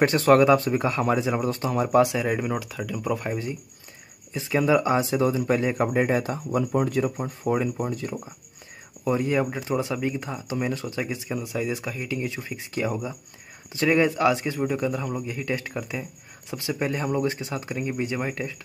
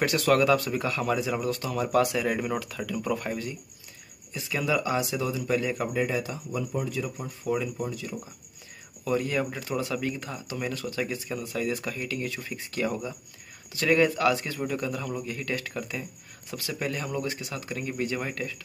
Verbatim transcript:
फिर से स्वागत है आप सभी का हमारे चैनल पर। दोस्तों हमारे पास है Redmi Note thirteen Pro five G. इसके अंदर आज से दो दिन पहले एक अपडेट आया था one point zero point fourteen point zero का, और ये अपडेट थोड़ा सा बिग था, तो मैंने सोचा कि इसके अंदर शायद इसका हीटिंग इशू फिक्स किया होगा। तो चलिए गाइस, आज के इस वीडियो के अंदर हम लोग यही टेस्ट करते हैं। सबसे पहले हम लोग इसके साथ करेंगे बी जी एम आई टेस्ट।